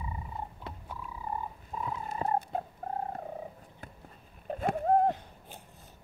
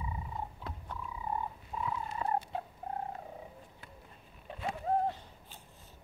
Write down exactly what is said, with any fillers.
(no speech)